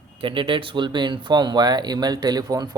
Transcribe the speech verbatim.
Candidates will be informed via email, telephone,